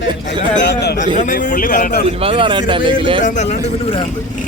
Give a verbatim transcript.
Cinema പറയണ്ടല്ലേ.